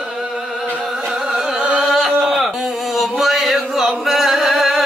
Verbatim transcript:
(no speech)